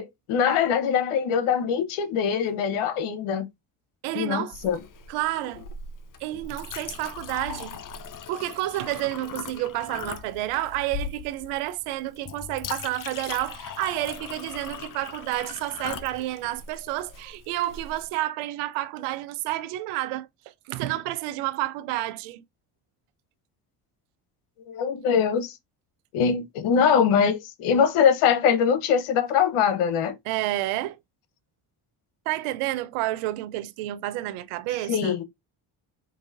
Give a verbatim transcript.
Na verdade, ele aprendeu da mente dele, melhor ainda. Ele Nossa. não... Clara, ele não fez faculdade. Porque com certeza ele não conseguiu passar numa federal, aí ele fica desmerecendo quem consegue passar na federal, aí ele fica dizendo que faculdade só serve para alienar as pessoas e o que você aprende na faculdade não serve de nada. Você não precisa de uma faculdade. Meu Deus. E, não, mas... E você nessa época ainda não tinha sido aprovada, né? É. Tá entendendo qual é o joguinho que eles queriam fazer na minha cabeça? Sim.